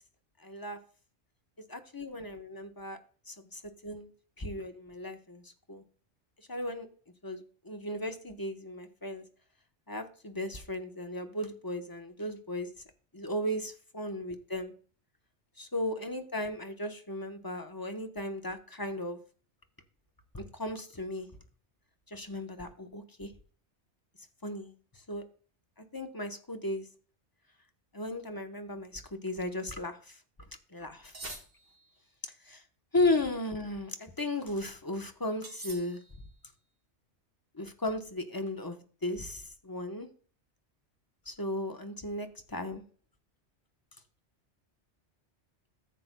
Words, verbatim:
I laugh. It's actually when I remember some certain period in my life in school, especially when it was in university days with my friends. I have two best friends, and they're both boys, and those boys is always fun with them. So anytime I just remember, or anytime that kind of it comes to me, just remember that, oh, okay, it's funny. So I think my school days, anytime I remember my school days, I just laugh, laugh. Hmm. I think we've we've come to we've come to the end of this one. So until next time.